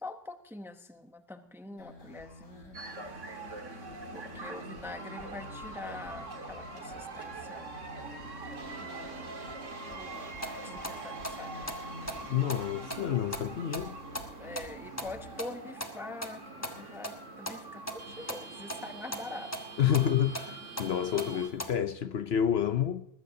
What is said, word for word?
Só um pouquinho assim, uma tampinha, uma colherzinha, porque o vinagre ele vai tirar aquela consistência desinfetante. Nossa, não sabia. É, e pode borrifar, que vai também ficar todo cheiroso e sai mais barato. Nossa, vou fazer esse teste, porque eu amo